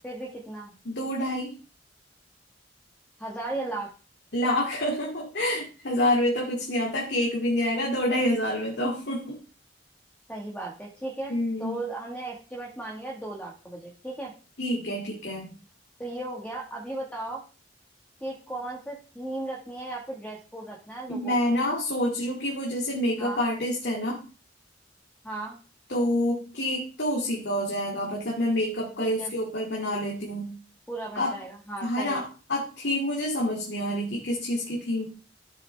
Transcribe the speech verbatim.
फिर भी कितना? दो ढाई। हजार या लाख? लाख। हजार में तो कुछ नहीं आता, केक भी नहीं आएगा दो ढाई हजार में तो। सही बात है, ठीक है। तो हमने एस्टिमेट मान लिया दो लाख का बजट, ठीक है। ठीक है ठीक है। तो ये हो गया। अभी बताओ कि कौन सा थीम रखनी है या फिर ड्रेस कोड रखना है लोगों? मैं ना सोच रही हूँ कि वो जैसे मेकअप आर्टिस्ट है ना, हाँ, तो केक तो उसी का हो जाएगा, मतलब मैं मेकअप का इसके ऊपर बना लेती हूँ, पूरा बन जाएगा। हाँ है ना। अब थीम मुझे समझ नहीं आ रही कि किस चीज की थीम।